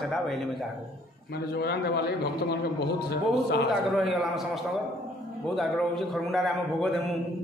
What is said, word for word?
सेटा पहले में जाको माने जोगदान देवाले भक्त मान के बहुत बहुत बहुत आग्रह हो गला हम समस्त बहुत आग्रह हो खरमुंडा रे हम भोग देमु